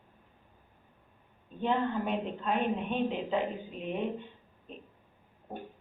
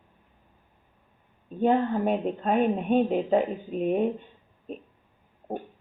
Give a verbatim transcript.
यह हमें दिखाई नहीं देता, इसलिए